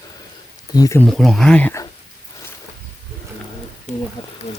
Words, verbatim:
นี่เสียงหมูร้องไห้อะนี่นะครับ